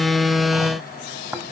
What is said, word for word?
(no speech)